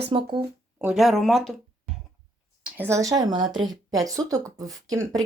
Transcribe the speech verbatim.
смаку, ой, для аромату. Залишаємо на три-п'ять суток в кім...